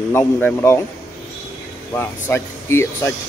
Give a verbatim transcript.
nông đây mà đón và sạch kia sạch